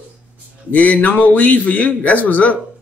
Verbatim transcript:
Yeah, no more weed for you. That's what's up.